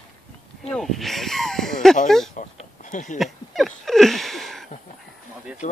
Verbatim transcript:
Jo. Det var ju fucked up.